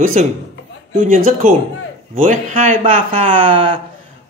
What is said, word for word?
đối sừng. Tuy nhiên rất khủng với hai ba pha